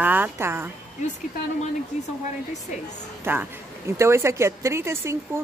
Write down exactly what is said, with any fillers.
Ah, tá. E os que tá no manequim são quarenta e seis. Tá. Então esse aqui é trinta e cinco por